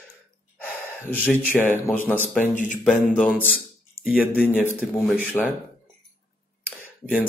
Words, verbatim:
życie można spędzić będąc jedynie w tym umyśle. Więc